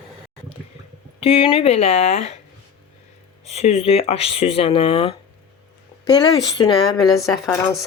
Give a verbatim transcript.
Düyünü belə süzdük aş süzənə. Belə üstünə belə zəfəran